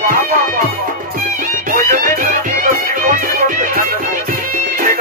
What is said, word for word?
(no speech)